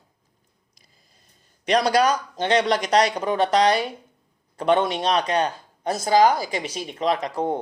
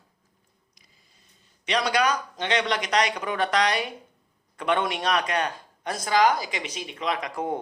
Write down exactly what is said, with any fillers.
Tiya maga, ngagay bala kitay, kabro datay, kabaro ni nga ka. Ansra, ikay bisi di keluar ka ko.